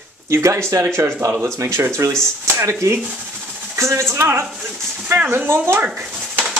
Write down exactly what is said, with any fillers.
You've got your static charge bottle. Let's make sure it's really staticky, because if it's not, the experiment won't work.